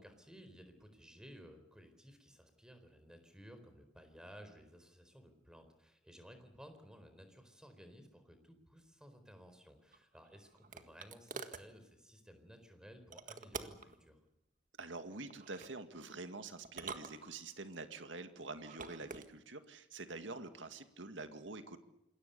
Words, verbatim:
quartier, il y a des potagers euh, collectifs qui s'inspirent de la nature, comme le paillage ou les associations de plantes. Et j'aimerais comprendre comment la nature s'organise pour que tout pousse sans intervention. Alors, est-ce qu'on peut vraiment s'inspirer de ces systèmes naturels pour améliorer nos cultures? Alors oui, tout à fait, on peut vraiment s'inspirer des écosystèmes naturels pour améliorer l'agriculture. C'est d'ailleurs le principe de l'agroécologie.